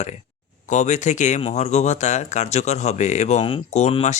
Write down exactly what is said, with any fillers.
কবে থেকে মহার্ঘ ভাতা কার্যকর হবে এবং কোন মাসে